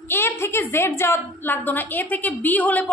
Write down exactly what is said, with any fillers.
এ থেকে জেড যাওয়া লাগতো না, এ থেকে বি হলে